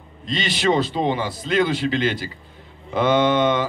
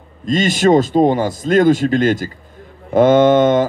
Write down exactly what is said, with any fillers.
Еще что у нас? Следующий билетик.